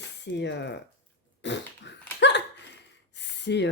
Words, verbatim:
c'est... Euh... c'est... Euh...